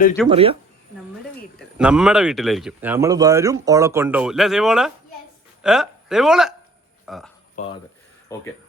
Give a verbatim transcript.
അറിയാം നമ്മുടെ വീട്ടിലായിരിക്കും. നമ്മള് വരും, ഓളെ കൊണ്ടുപോകും അല്ലേ സേവോളെ? ഏ സേവോളെ? ആ പാട്. ഓക്കെ.